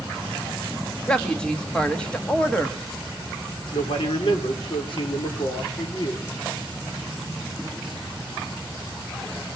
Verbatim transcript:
Refugees furnished to order. Nobody remembers to have seen them abroad for years.